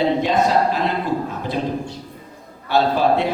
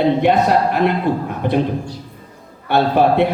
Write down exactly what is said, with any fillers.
dan jasad anakku. Nah, macam tu. Al-Fatihah.